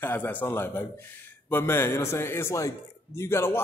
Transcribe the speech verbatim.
pass that sunlight, baby. But man, you know what I'm saying? It's like, you gotta watch.